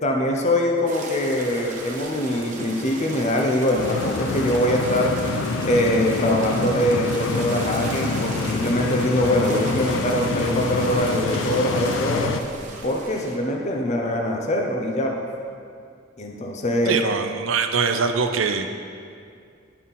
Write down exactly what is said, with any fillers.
también soy como que tengo mi principio y mi edad, le digo, bueno, tampoco es que yo voy a estar eh, trabajando de ocho horas a alguien, simplemente digo, bueno, voy a implementar un método para trabajar de ocho horas a ocho horas, porque simplemente a mí me da la gana de hacerlo y ya. Y entonces, Sí, no, no, no es algo que,